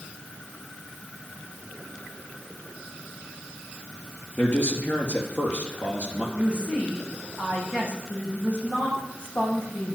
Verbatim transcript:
Their disappearance at first caused much. You see, I guess it was not spontaneous.